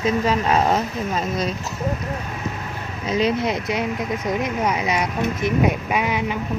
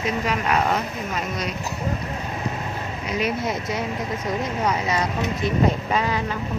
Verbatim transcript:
kinh doanh ở thì mọi người liên hệ cho em theo cái số điện thoại là không chín bảy ba năm không